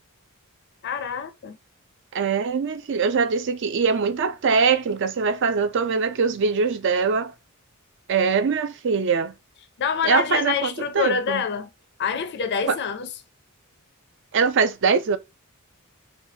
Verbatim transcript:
Caraca. É, minha filha, eu já disse que e é muita técnica, você vai fazer. Eu tô vendo aqui os vídeos dela. É, minha filha. Dá uma Ela olhadinha faz há na quanto estrutura tempo? dela. Ai, minha filha, dez Qua- anos. Ela faz dez anos.